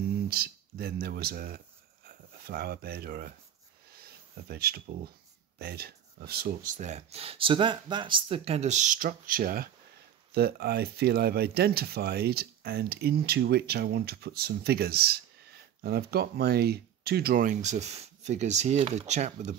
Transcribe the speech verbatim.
and then there was a, a flower bed or a, a vegetable bed of sorts there. So that that's the kind of structure that I feel I've identified and into which I want to put some figures. And I've got my two drawings of figures here, the chap with the